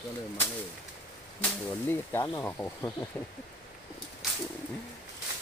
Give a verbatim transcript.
Con này mà này, còn ly cá nào.